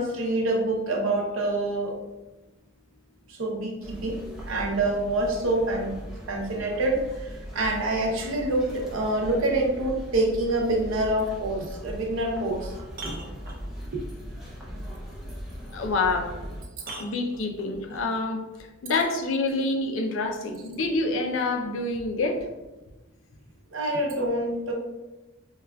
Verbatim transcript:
Just read a book about uh, so beekeeping and uh, was so fan- fascinated, and I actually looked uh, looked into taking a beginner of course a beginner course. Wow, beekeeping. Um, that's really interesting. Did you end up doing it? I don't